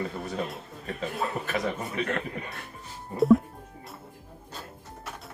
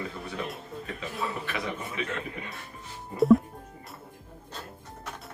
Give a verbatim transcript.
해보자고 했다고 가자고.